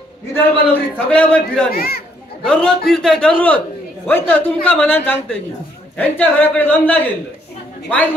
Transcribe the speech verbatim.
विदर्भ नगरीत सगळ्या वय फिरानी दररोज फिरताय दररोज होय तर तुमका म्हणान सांगतोय मी यांच्या घराकडे दोनदा गेलो